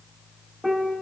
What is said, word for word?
(no speech)